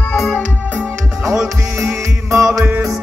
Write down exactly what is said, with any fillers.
La última vez